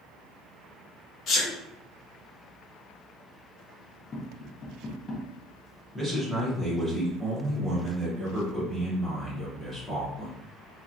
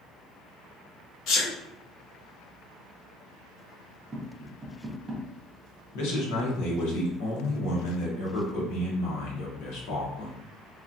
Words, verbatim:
Missus Knightley was the only woman that ever put me in mind of Miss Baldwin.